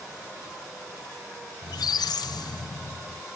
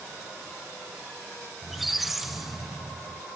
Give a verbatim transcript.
(no speech)